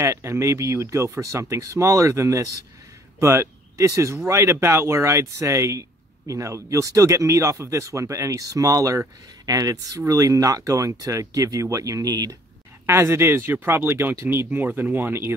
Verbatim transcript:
and maybe you would go for something smaller than this, but this is right about where I'd say, you know, you'll still get meat off of this one, but any smaller, and it's really not going to give you what you need. As it is, you're probably going to need more than one either.